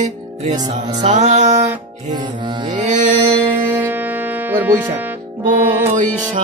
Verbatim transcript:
রে সা সা হে রে। এবার বৈশাখ বৈশাখ